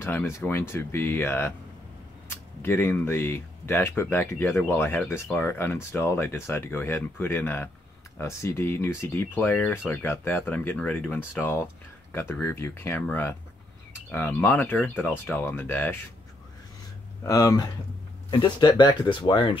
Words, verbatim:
time is going to be uh, getting the dash put back together. While I had it this far uninstalled, I decided to go ahead and put in a, a C D, new C D player, so I've got that that I'm getting ready to install. Got the rear view camera uh, monitor that I'll install on the dash. Um, and just step back to this wiring